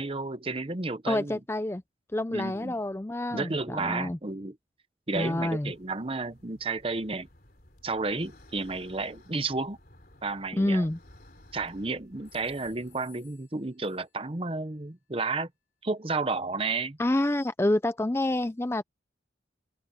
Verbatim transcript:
thôi, trên đấy rất nhiều Ôi, cây. chai tây à? Lông lá Ừm, đồ, đúng rất không? lông bá. Rồi, Ừ. Thì đấy mày có thể rồi. ngắm uh, chai tây này. Sau đấy thì mày lại đi xuống và mày uh, Ừ, trải nghiệm những cái là liên quan đến ví dụ như kiểu là tắm uh, lá thuốc dao đỏ này. à, ừ, ta có nghe, nhưng mà